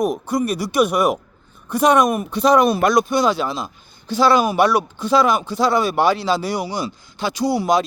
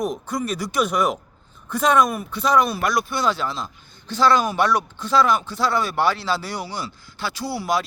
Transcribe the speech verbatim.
그런 게 느껴져요. 그 사람은 그 사람은 말로 표현하지 않아. 그 사람은 말로 그 사람 그 사람의 말이나 내용은 다 좋은 말이